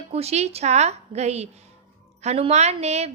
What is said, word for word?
खुशी छा गई। हनुमान ने